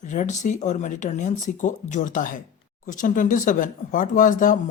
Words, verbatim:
Red सी और Mediterranean सी को जोड़ता है। Question twenty seven, what was the